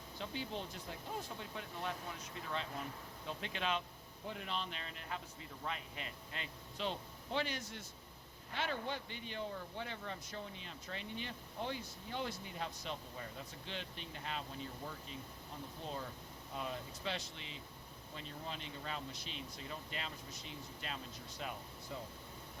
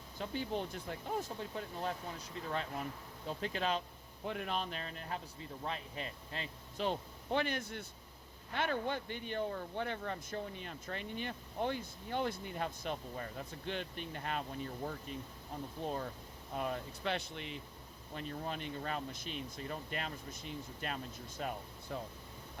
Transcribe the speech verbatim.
Some people just like, oh, somebody put it in the left one, it should be the right one. They'll pick it out, put it on there, and it happens to be the right head, okay? So, point is, is no matter what video or whatever I'm showing you, I'm training you, always you always need to have self-aware. That's a good thing to have when you're working on the floor, uh, especially when you're running around machines, so you don't damage machines or damage yourself. So,